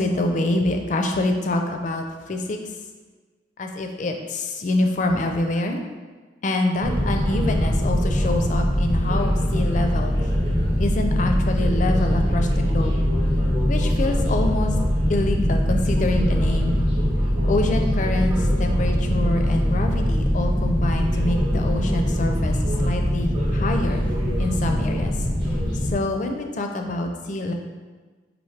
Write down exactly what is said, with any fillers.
The way we casually talk about physics as if it's uniform everywhere. And that unevenness also shows up in how sea level isn't actually level across the globe, which feels almost illegal considering the name. Ocean currents, temperature, and gravity all combine to make the ocean surface slightly higher in some areas. So when we talk about sea level,